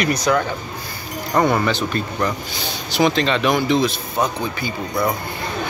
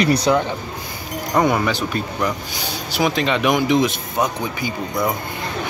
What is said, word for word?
Excuse me, sir. I got. I don't want to mess with people, bro. It's one thing I don't do is fuck with people, bro.